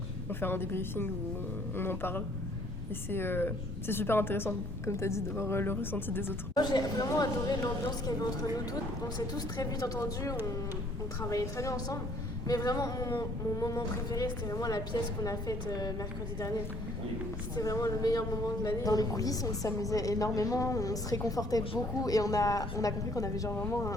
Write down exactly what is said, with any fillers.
on fait un débriefing où on en parle. Et c'est, euh, c'est super intéressant, comme tu as dit, de voir euh, le ressenti des autres. Moi, j'ai vraiment adoré l'ambiance qu'il y avait entre nous toutes. On s'est tous très vite entendus, on, on travaillait très bien ensemble. Mais vraiment, mon, mon moment préféré, c'était vraiment la pièce qu'on a faite euh, mercredi dernier. C'était vraiment le meilleur moment de l'année. Dans les coulisses, on s'amusait énormément, on se réconfortait beaucoup et on a, on a compris qu'on avait genre vraiment